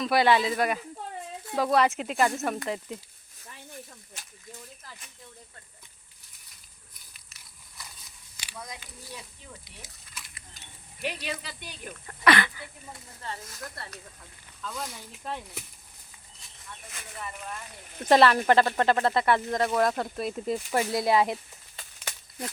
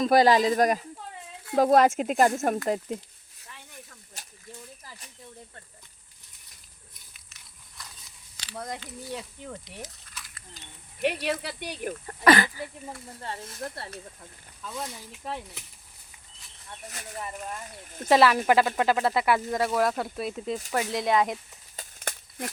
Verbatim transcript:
संपायला आलेत बघा. बघू आज किती काजू संपतायत ते. काय नाही संपत, जेवढे काढतील तेवढे पडतात. मग अशी मी एकटी होते, हे घेऊ का ते घेऊ घेतले की मग म्हणजे अरे उगच आले हवा नाही काय नाही. आता झालं गारवा आहे. चला आम्ही पटापट पटापट आता काजू जरा गोळा करतोय. तिथे पडलेले आहेत.